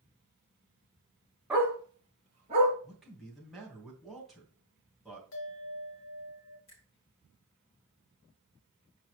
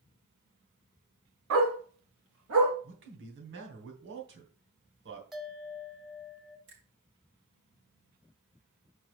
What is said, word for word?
What could be the matter with Walter? Thought